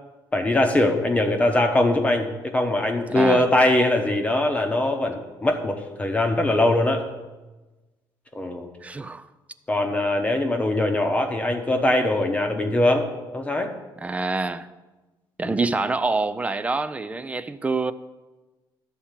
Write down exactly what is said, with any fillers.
phải đi ra xưởng anh nhờ người ta gia công giúp anh, chứ không mà anh cưa à. tay hay là gì đó là nó vẫn mất một thời gian rất là lâu luôn á. Ừ. Còn à, nếu như mà đồ nhỏ nhỏ thì anh cưa tay đồ ở nhà là bình thường, không sao hết. À, anh chỉ sợ nó ồn với lại đó thì nó nghe tiếng cưa.